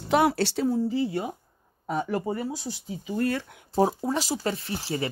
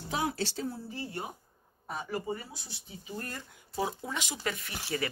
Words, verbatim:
todo este mundillo uh, lo podemos sustituir por una superficie de